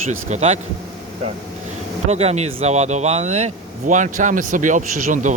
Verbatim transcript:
Wszystko, tak? Tak. Program jest załadowany. Włączamy sobie oprzyrządowanie.